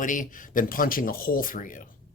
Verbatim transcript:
than punching a hole through you.